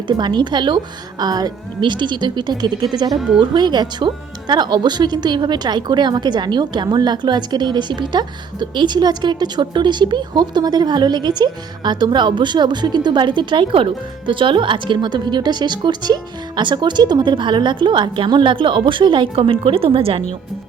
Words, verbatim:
বানিয়ে ফেলো। আর মিষ্টি চিতই পিঠা খেতে খেতে যারা বোর হয়ে গেছো তারা অবশ্যই কিন্তু এইভাবে ট্রাই করে আমাকে জানিও কেমন লাগলো আজকের এই রেসিপিটা। তো এই ছিল আজকের একটা ছোট্ট রেসিপি, হোপ তোমাদের ভালো লেগেছে আর তোমরা অবশ্যই অবশ্যই কিন্তু বাড়িতে ট্রাই করো। তো চলো আজকের মতো ভিডিওটা শেষ করছি, আশা করছি তোমাদের ভালো লাগলো আর কেমন লাগলো অবশ্যই লাইক কমেন্ট করে তোমরা জানিও।